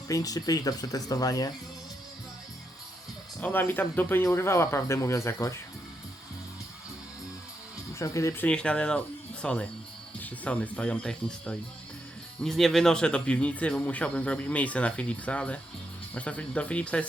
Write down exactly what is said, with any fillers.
pięć trzy pięć do przetestowania. Ona mi tam dupy nie urwała, prawdę mówiąc jakoś. Muszę kiedy przynieść, ale no Sony. Trzy Sony stoją, Technics stoi. Nic nie wynoszę do piwnicy, bo musiałbym zrobić miejsce na Philipsa, ale... Do Philipsa jest